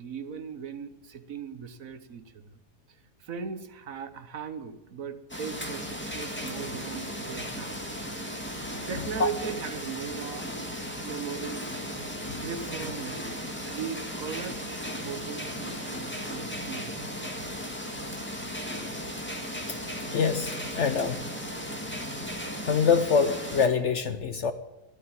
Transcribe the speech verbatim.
even when sitting beside each other. Friends ha- hang out, but take certificates more than real snacks. Technology has made our memories ephemeral. We collect photos and send immediately. Yes, and uh, hunger for validation is all.